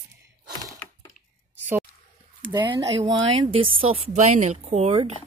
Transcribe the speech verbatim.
So then I wind this soft vinyl cord